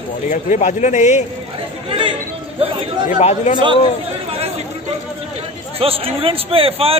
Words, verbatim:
bodyguard पुढे बाजूला नाही ये बाजूला ना वो sir students pay F I R